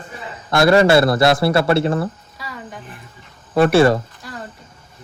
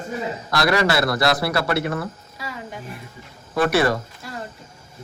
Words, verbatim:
ആഗ്രഹം ഉണ്ടായിരുന്നോ Jasmine കപ്പടിക്കണമെന്ന്? Vote ചെയ്തോ?